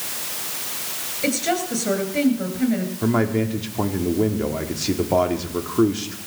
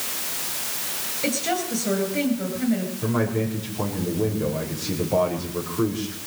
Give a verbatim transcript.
It's just the sort of thing for primitive... From my vantage point in the window, I could see the bodies of recruits